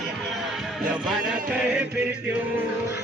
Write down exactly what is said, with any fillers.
जमाना कहे फिर क्यों